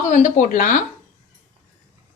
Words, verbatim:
வந்து போடலாம்.